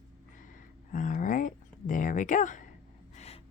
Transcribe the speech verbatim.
All right, there we go.